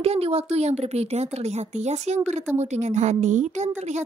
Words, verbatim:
Kemudian di waktu yang berbeda terlihat Tias yang bertemu dengan Hani dan terlihat